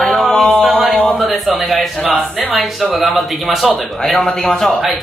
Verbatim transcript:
はい、どうもー。水溜りボンドです。お願いします。ね、毎日動画頑張っていきましょうということで。はい、頑張っていきましょう。はい。